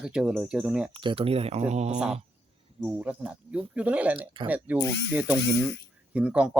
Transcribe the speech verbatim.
ก็เจอเลยเจอตรงเนี้ยเจอตรงนี้เลยอ๋อปราสาทอยู่ลักษณะอยู่อยู่ตรงนี้แหละเนี่ยเนี่ยอยู่เดียวตรงหินหินกอง